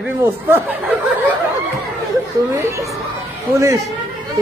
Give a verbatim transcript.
তুমি পুলিশ।